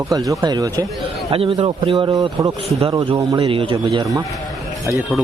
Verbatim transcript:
વકલ જોખાઈ રહ્યો છે। આજે મિત્રો ફરીવાર થોડોક સુધારો જોવા મળી રહ્યો છે બજારમાં। આજે થોડું